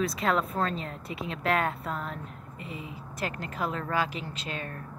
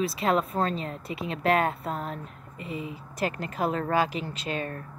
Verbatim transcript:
California, taking a bath on a Technicolor rocking chair.